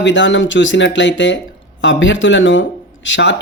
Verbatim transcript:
విధానం చూసినట్లయితే అభ్యర్థులను షార్ట్